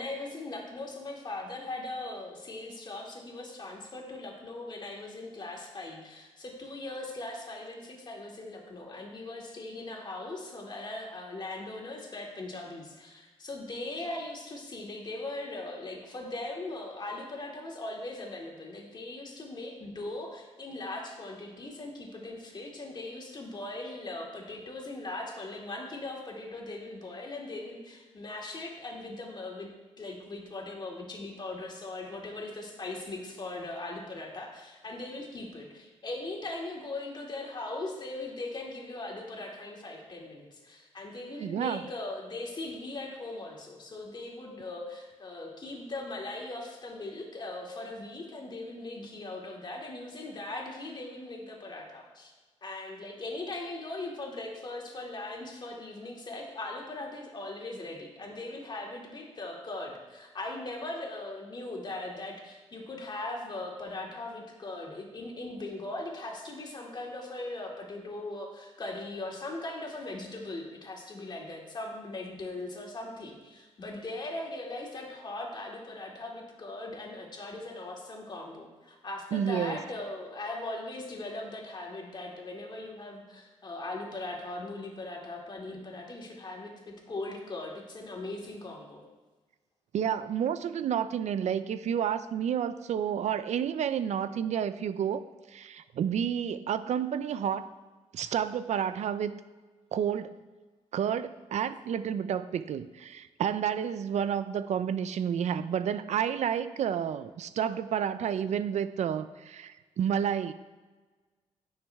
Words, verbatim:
I was in Lucknow, so my father had a sales job, so he was transferred to Lucknow when I was in class five. So two years, class five and six, I was in Lucknow, and we were staying in a house where our uh, landowners were Punjabis. So they, I used to see, like they were uh, like for them, uh, aloo paratha was always available. Like they used to make dough in large quantities and keep it in fridge, and they used to boil uh, potatoes in large quantity. Like one kilo of potato they will boil and they will mash it, and with the uh, with like with whatever with chili powder, salt, whatever is the spice mix for uh, aloo paratha, and they will keep it. Anytime you go into their house, they will they can give you aloo paratha in five ten minutes, and they will Yeah. make uh, desi ghee at home also. So they would uh, uh, keep the malai of the milk uh, for a week, and they will make ghee out of that, and using that ghee they will make the paratha. And like anytime you go, you for breakfast, for lunch, for evening snack, aloo paratha is always ready, and they will have it with uh, curd. I never uh, knew that that you could have uh, paratha with curd. In, in in Bengal, it has to be some kind of a uh, potato uh, curry or some kind of a vegetable. It has to be like that, some lentils or something. But there I realized that hot aloo paratha with curd and achar is an awesome combo. After Yes. that, uh, I have always developed that habit that whenever you have uh, aloo paratha or mooli paratha, paneer paratha, you should have it with cold curd. It's an amazing combo. Yeah, most of the North Indian, like if you ask me also, or anywhere in North India, if you go, we accompany hot stuffed paratha with cold curd and little bit of pickle, and that is one of the combination we have. But then I like uh, stuffed paratha even with uh, malai.